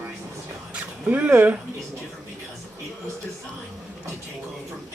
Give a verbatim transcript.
Really?